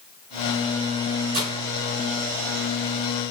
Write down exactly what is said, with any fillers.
(no speech)